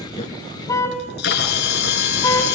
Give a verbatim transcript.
(no speech)